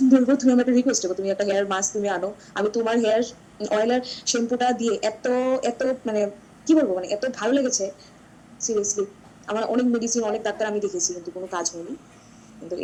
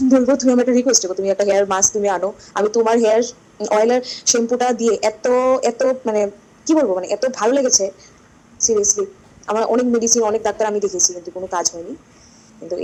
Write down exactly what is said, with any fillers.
বলবো তুমি আমাকে রিকোয়েস্ট করো, তুমি একটা হেয়ার মাস্ক তুমি আনো, আমি তোমার হেয়ার অয়েলের শ্যাম্পুটা দিয়ে এত এত মানে কি বলবো মানে এত ভালো লেগেছে সিরিয়াসলি। আমার অনেক মেডিসিন অনেক ডাক্তার আমি দেখেছি কিন্তু কোনো কাজ হয়নি।